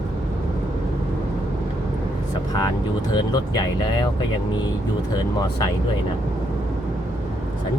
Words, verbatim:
สะพานยูเทิร์นรถใหญ่แล้วก็ยังมียูเทิร์นมอไซค์ด้วยนะสัญ